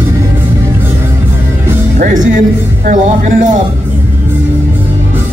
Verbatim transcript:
Tracy and are locking it up.